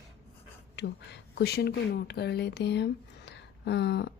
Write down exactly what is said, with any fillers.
तो क्वेश्चन को नोट कर लेते हैं हम।